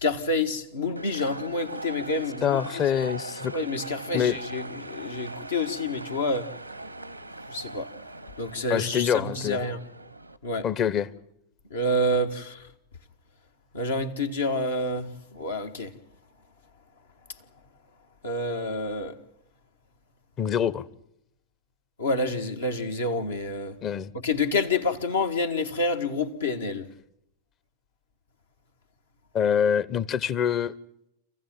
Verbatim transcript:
Scarface, Bulby, j'ai un peu moins écouté, mais quand même, Bulby, c'est- Scarface. ouais, mais Scarface, j'ai Mais j'ai- j'ai écouté aussi, mais tu vois, euh, je sais pas. Donc ça, ouais, c'était dur, ça me hein, disait c'était dur. rien. Ouais. Ok, ok. Euh, pff, j'ai envie de te dire, euh, ouais, ok. Euh, Donc zéro, quoi. ouais, là j'ai là j'ai eu zéro, mais euh, Vas-y. ok. De quel département viennent les frères du groupe P N L? Euh, donc là, tu veux.